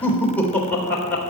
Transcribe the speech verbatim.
(no speech)